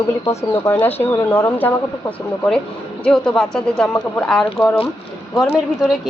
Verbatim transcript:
এগুলি পছন্দ করে না, সে হলো নরম জামা কাপড় পছন্দ করে। যেহেতু বাচ্চাদের জামা কাপড় আর গরম, গরমের ভিতরে কি